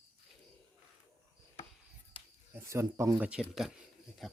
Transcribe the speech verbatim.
ส่วนปองก็เช่นกันนะครับ